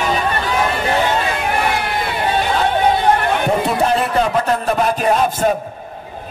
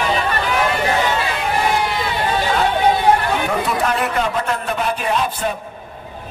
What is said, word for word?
तो तुतारी का बटन दबा के आप सब